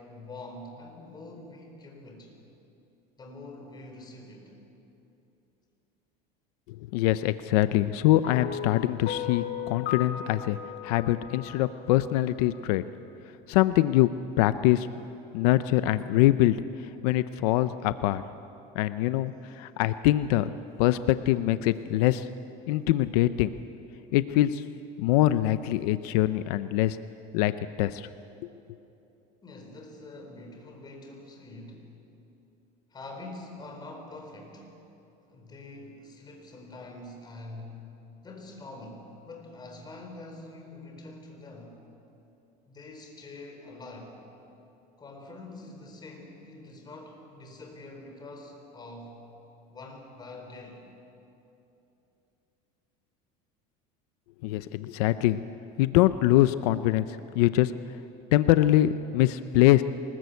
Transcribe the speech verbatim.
warmth, and the more we give it, the more we receive it. Yes, exactly. So I am starting to see confidence as a habit instead of personality trait. Something you practice, nurture and rebuild when it falls apart. And you know, I think the perspective makes it less intimidating. It feels more likely a journey and less like a test. Yes, that's a beautiful way to see it. Habits are not perfect, they slip sometimes, and that's normal. But as long as you return to them, they stay alive. Confidence is the same, it does not disappear because of one bad day. Yes, exactly. You don't lose confidence, you just temporarily misplace